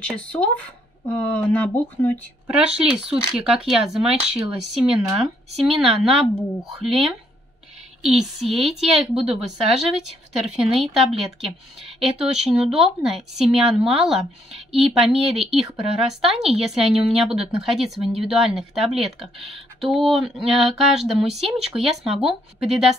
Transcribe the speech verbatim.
часов э, набухнуть. Прошли сутки, как я замочила семена. Семена набухли. И сеять я их буду высаживать в торфяные таблетки. Это очень удобно, семян мало, и по мере их прорастания, если они у меня будут находиться в индивидуальных таблетках, то каждому семечку я смогу предоставить